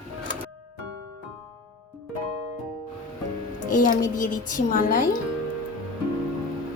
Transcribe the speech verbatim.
এই আমি দিয়ে দিচ্ছি মালাই।